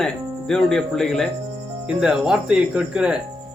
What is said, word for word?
தேவனுடைய பிள்ளைகளே, இந்த வார்த்தையை கேட்கிற